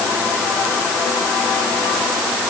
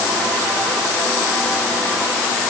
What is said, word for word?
(no speech)